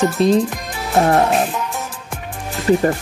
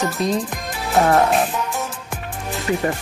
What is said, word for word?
to be uh, prepared